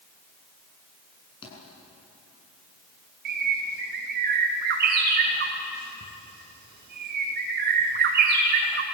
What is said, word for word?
(no speech)